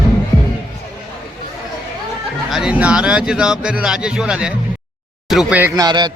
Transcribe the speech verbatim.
आणि नारळाची जबाबदारी राजेश्वर आले. रुपये एक नारळ.